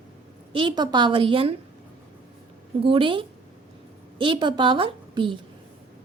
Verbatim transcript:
ए पर power N गुणे ए पर पावर पी।